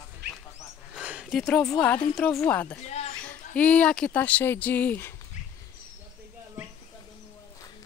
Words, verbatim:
De trovoada em trovoada. E aqui tá cheio de